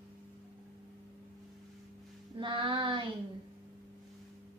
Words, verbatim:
nine,